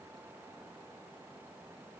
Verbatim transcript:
(no speech)